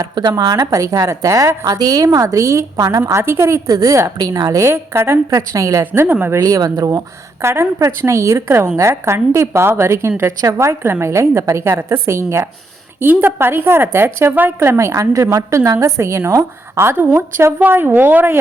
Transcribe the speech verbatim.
அற்புதமான பரிகாரத்தை. அதே மாதிரி பணம் அதிகரித்தது அப்படின்னாலே கடன் பிரச்சனையிலிருந்து நம்ம வெளியே வந்துடுவோம். கடன் பிரச்சனை இருக்கிறவங்க கண்டிப்பாக வருகின்ற செவ்வாய்க்கிழமையில் இந்த பரிகாரத்தை செய்யுங்க. இந்த பரிகாரத்தை செவ்வாய்க்கிழமை அன்று மட்டும்தாங்க செய்யணும். அதுவும் செவ்வாய் ஓரைய